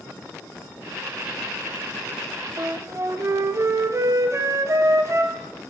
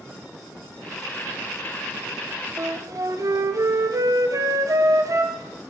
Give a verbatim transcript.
(no speech)